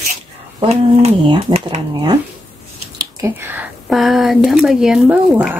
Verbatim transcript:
warna ini ya meterannya. Oke, pada bagian bawah